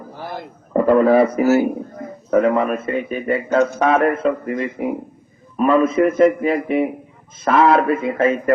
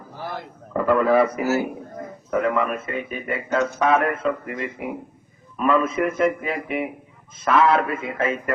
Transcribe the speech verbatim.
কথা বলে আসেনি? তাহলে মানুষের চাইতে একটা সারের শক্তি বেশি, মানুষের চাইতে একটি সার বেশি খাইতে